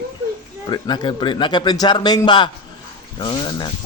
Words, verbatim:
Na kay Prince Charming ba? Oh, anak.